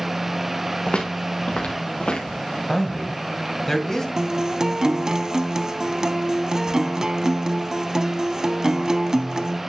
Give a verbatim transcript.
Finally, there is...